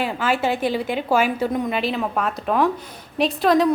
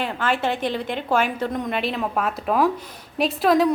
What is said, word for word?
ஆயிரத்தி தொள்ளாயிரத்தி எழுபத்தி ஆறு கோயம்புத்தூர்னு முன்னாடி நம்ம பார்த்துட்டோம். நெக்ஸ்ட் வந்து